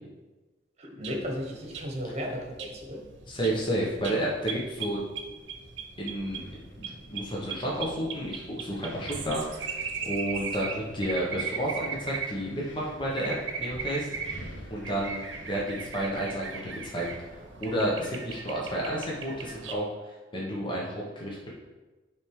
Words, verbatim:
Nee, also ich, ich muss noch mehr davon aussuchen. Safe, safe. Bei der App, da gibt es so in, musst du halt so eine Stadt aussuchen, ich suche einfach Stuttgart und dann wird dir Restaurants angezeigt, die mitmachen bei der App, Neotaste, und dann werden die zwei in eins Angebote gezeigt. Oder es gibt nicht nur zwei in eins Angebote, es gibt auch, wenn du ein Hauptgericht